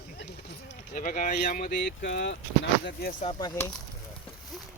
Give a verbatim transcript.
हे बघा, यामध्ये एक नागजातीय साप आहे.